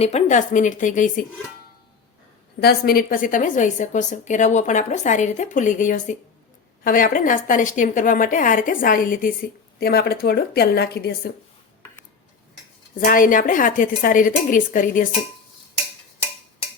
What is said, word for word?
પણ દસ મિનિટ થઈ ગઈ છે। દસ મિનિટ પછી તમે જોઈ શકો છો કે રવો પણ આપણો સારી રીતે ફૂલી ગયો છે। હવે આપણે નાસ્તાને સ્ટીમ કરવા માટે આ રીતે જાળી લીધી છે, તેમાં આપણે થોડુંક તેલ નાખી દઈશું। જાળીને આપણે હાથેથી સારી રીતે ગ્રીસ કરી દઈશું।